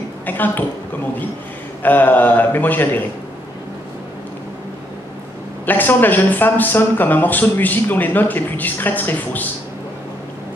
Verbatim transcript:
avec un ton, comme on dit. Euh, mais moi j'ai adhéré. L'accent de la jeune femme sonne comme un morceau de musique dont les notes les plus discrètes seraient fausses.